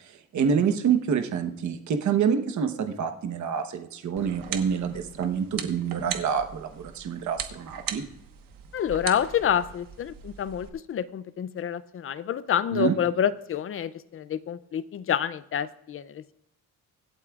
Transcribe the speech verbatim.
E nelle missioni più recenti, che cambiamenti sono stati fatti nella selezione o nell'addestramento per migliorare la collaborazione tra astronauti? Allora, oggi la selezione punta molto sulle competenze relazionali, valutando Mhm. collaborazione e gestione dei conflitti già nei testi e nelle